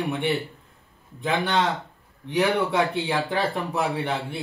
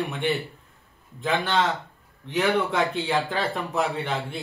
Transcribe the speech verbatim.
मध्ये ज्यांना इहलोकाची यात्रा संपावी लागली